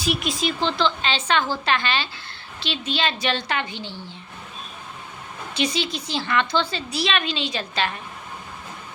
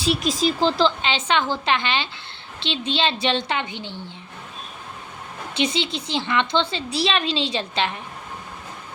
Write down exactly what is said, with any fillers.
किसी किसी को तो ऐसा होता है कि दिया जलता भी नहीं है, किसी किसी हाथों से दिया भी नहीं जलता है।